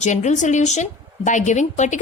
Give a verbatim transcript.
general solution by giving particular